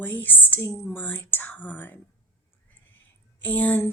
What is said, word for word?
wasting my time. And